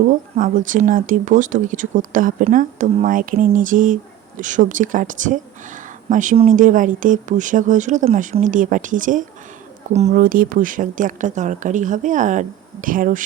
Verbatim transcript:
মা বলছে না তুই বস, তোকে কিছু করতে হবে না। তো মা এখানে নিজেই সবজি কাটছে। মাসিমণিদের বাড়িতে পুঁই শাক হয়েছিল, তো মাসিমণি দিয়ে পাঠিয়েছে কুমড়ো দিয়ে পুঁই শাক দিয়ে একটা তরকারি হবে আর ঢ্যাঁড়স